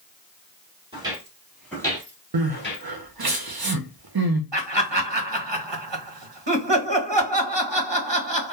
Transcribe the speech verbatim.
(no speech)